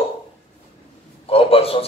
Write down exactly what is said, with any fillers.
कहो परसों